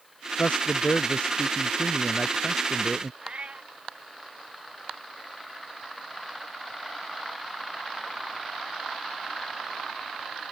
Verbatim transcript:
Thus the bird was speaking to me, and I questioned it. And